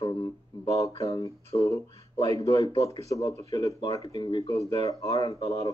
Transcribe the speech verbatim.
from Balkan to like do a podcast about affiliate marketing, because there aren't a lot of